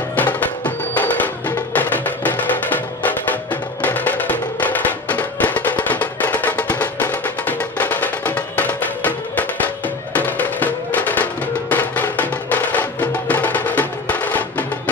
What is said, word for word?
(no speech)